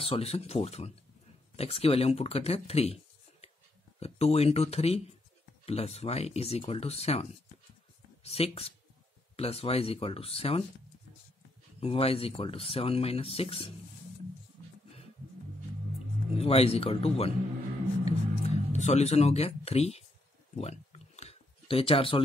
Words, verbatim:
Solution fourth one, x की value हम put करते हैं थ्री, तो two into three plus Y is equal to seven, six plus Y is equal to seven, Y is equal to seven minus six, Y is equal to one. तो solution हो गया three one. तो ये चार solution